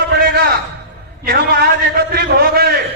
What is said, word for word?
पड़ेगा कि हम आज एकत्रित हो गए